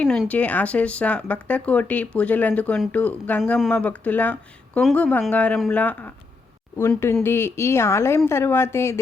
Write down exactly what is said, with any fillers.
నుంచే ఆశేష భక్తకోటి పూజలందుకుంటూ గంగమ్మ భక్తుల కొంగు బంగారంలా ఉంటుంది. ఈ ఆలయం తరువాతే